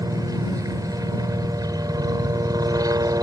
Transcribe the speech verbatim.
(no speech)